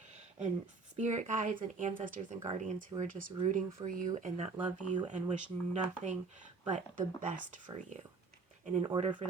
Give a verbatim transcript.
and spirit guides and ancestors and guardians who are just rooting for you and that love you and wish nothing but the best for you. And in order for